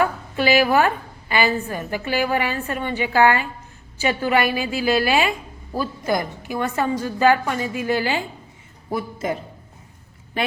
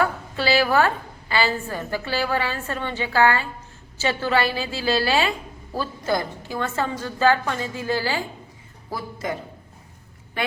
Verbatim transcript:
Clever answer. The clever answer म्हणजे काय? चतुराईने दिलेले उत्तर किंवा समजूतदारपणे दिलेले उत्तर.